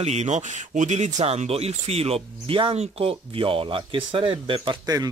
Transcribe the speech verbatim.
utilizzando il filo bianco-viola, che sarebbe, partendo